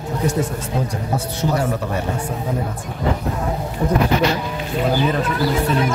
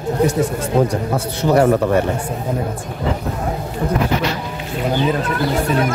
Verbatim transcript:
त्यस्तै छ। हुन्छ, हस्, शुभकामना तपाईँहरूलाई। धन्यवाद। मेरो चाहिँ